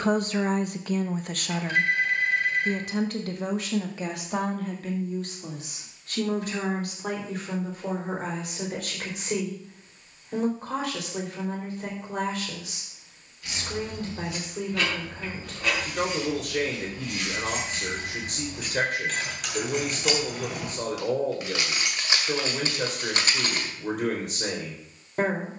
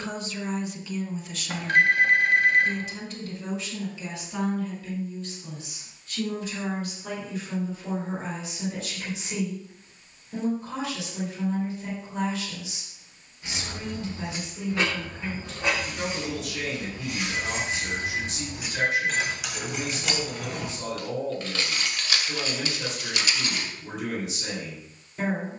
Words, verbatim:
closed her eyes again with a shudder. The attempted devotion of Gaston had been useless. She moved her arms slightly from before her eyes so that she could see, and looked cautiously from under thick lashes, screened by the sleeve of her coat. She felt a little shame that he, an officer, should seek protection, but when he stole a look and saw that all the others, Colonel Winchester included, were doing the same. Sir,